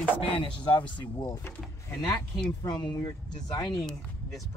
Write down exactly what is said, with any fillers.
in Spanish is obviously wolf, and that came from when we were designing this